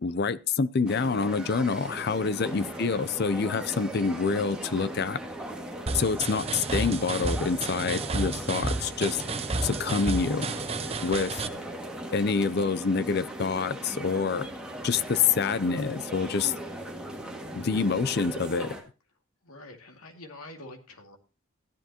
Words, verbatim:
write something down on a journal, how it is that you feel, so you have something real to look at. So it's not staying bottled inside your thoughts, just succumbing you with any of those negative thoughts or just the sadness or just the emotions of it. Right. And I, you know, I like to